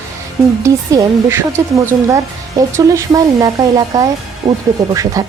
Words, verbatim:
DCM Biswajit Majumdar একচল্লিশ mile নাকা এলাকায় উৎপেতে বসে থাকে।